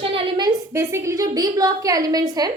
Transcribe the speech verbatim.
elements basically जो D block के elements हैं